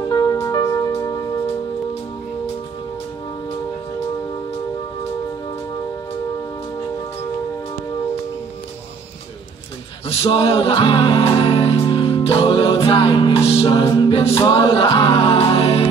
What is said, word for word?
所有的爱都留在你身边，所有的爱。